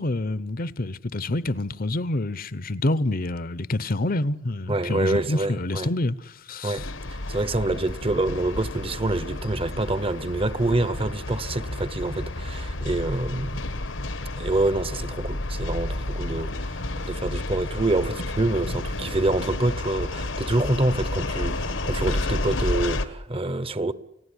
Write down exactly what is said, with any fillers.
Heu, mon gars, je peux je peux t'assurer qu'à vingt-trois heures, heu, je je dors, mais heu, les quatre fers en l'air, hein, heu, Ouais, puis alors ouais, je ouais, c'est ronfle, vrai, heu, laisse ouais. tomber, hein. Ouais. C'est vrai que ça, on me l'a déjà dit, tu vois, bah, mon boss me le dit souvent, là, je lui dis, putain, mais j'arrive pas à dormir. Elle me dit, mais va courir, va faire du sport, c'est ça qui te fatigue en fait. Et, euh, et ouais, ouais, non, ça c'est trop cool. C'est vraiment trop, trop cool de, de faire du sport et tout. Et en fait, si tu veux, mais c'est un truc qui fédère entre potes, tu vois. T'es toujours content en fait quand tu, quand tu retrouves tes potes euh, euh, sur